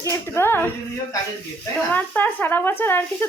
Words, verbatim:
gift গো, তোমার তো সারা বছর আর কিছু